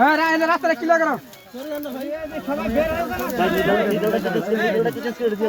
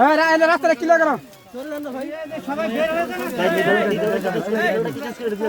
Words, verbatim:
রাস্তাটা ক্লিয়ার করো।